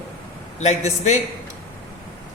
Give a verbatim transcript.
like this way.